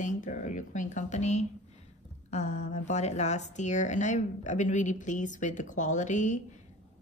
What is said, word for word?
think, or a Ukraine company. Um, I bought it last year, and I, I've been really pleased with the quality.